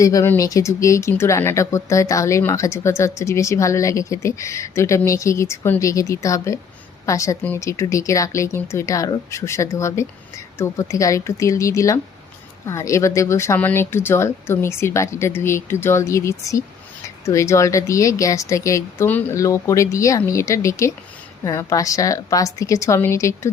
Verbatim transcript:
এইভাবে মেখে চুকিয়েই কিন্তু রান্নাটা করতে হয়, তাহলেই মাখা চোখা চচ্চড়ি বেশি ভালো লাগে খেতে। তো এটা মেখে কিছুক্ষণ রেখে দিতে হবে, পাঁচ সাত মিনিট একটু ঢেকে রাখলেই কিন্তু এটা আরও সুস্বাদু হবে। তো উপর থেকে আর একটু তেল দিয়ে দিলাম, আর এবার দেবো সামান্য একটু জল। তো মিক্সির বাটিটা ধুয়ে একটু জল দিয়ে দিচ্ছি। তো এই জলটা দিয়ে গ্যাসটাকে একদম লো করে দিয়ে আমি এটা ঢেকে পাঁচ পাঁচ থেকে ছ মিনিট একটু